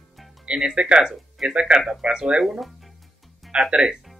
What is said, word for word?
En este caso, esta carta pasó de uno a tres.